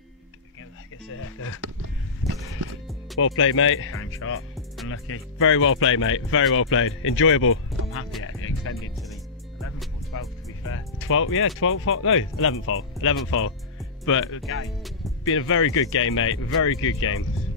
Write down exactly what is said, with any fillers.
I guess yeah. Well played, mate. Game shot. Unlucky. Very well played, mate. Very well played. Enjoyable. I'm happy it extended to the eleventh or twelfth, to be fair. twelfth, yeah, twelfth hole. No, eleventh hole. eleventh hole. But good game. Been a very good game, mate. Very good game.